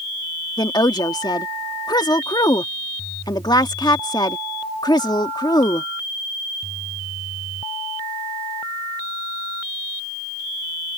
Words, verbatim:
Then Ojo said, "Crizzle Crew," and the glass cat said, "Crizzle Crew."